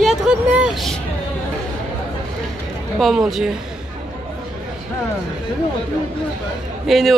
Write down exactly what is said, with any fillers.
Il y a trop de marches. Oh mon Dieu. Et nous